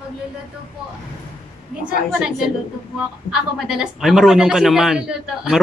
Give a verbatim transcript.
Pagluluto po. Minsan po nagluluto po ako. Ako madalas. Ay, marunong ka naman.